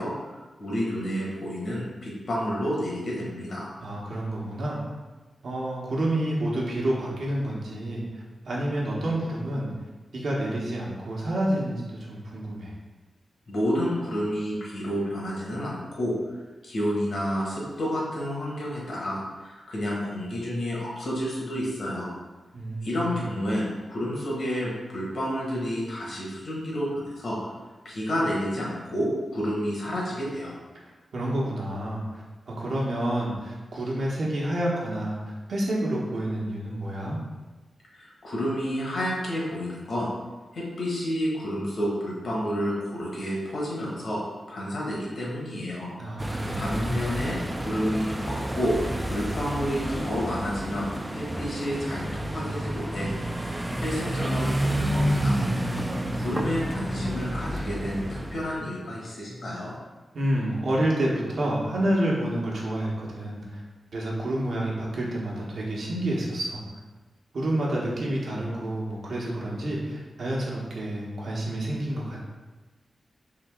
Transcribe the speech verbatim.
우리 눈에 보이는 빗방울로 내리게 됩니다. 아, 그런 거구나. 어, 구름이 모두 비로 바뀌는 건지 아니면 어떤 구름은 비가 내리지 않고 사라지는지도 좀 궁금해. 모든 구름이 비로 변하지는 않고 기온이나 습도 같은 환경에 따라 그냥 공기 중에 없어질 수도 있어요. 이런 음, 경우엔 구름 속의 물방울들이 다시 수증기로 변해서 비가 내리지 않고 구름이 사라지게 돼요. 그런 거구나. 어, 그러면 구름의 색이 하얗거나 회색으로 보이는 이유는 뭐야? 구름이 하얗게 보이는 건 햇빛이 구름 속 물방울을 고르게 퍼지면서 반사되기 때문이에요. 아, 그래. 반면에 구름이 걷고 물방울이 더 많아지면 햇빛이 잘 통하기 때문에 회색처럼 보이는 겁니다. 구름에 관심을 가지게 된 특별한 이유가 있으신가요? 음, 어릴 때부터 하늘을 보는 걸 좋아했거든. 그래서 구름 모양이 바뀔 때마다 되게 신기했었어. 구름마다 느낌이 다르고 뭐 그래서 그런지 자연스럽게 관심이 생긴 것 같아.